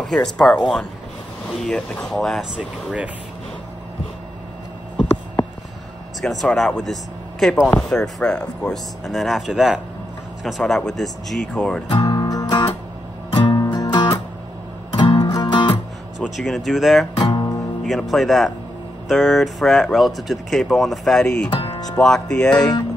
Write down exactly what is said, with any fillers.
Here's part one, the, the classic riff. It's going to start out with this capo on the third fret, of course, and then after that, it's going to start out with this G chord. So what you're going to do there, you're going to play that third fret relative to the capo on the fat E. Just block the A.